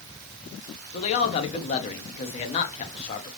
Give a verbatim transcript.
So they all got a good leathering, because they had not kept the sharper